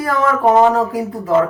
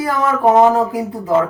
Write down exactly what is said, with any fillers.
আমার কমানো কিন্তু দরকার।